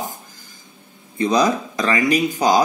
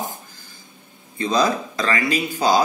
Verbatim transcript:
You are running fast.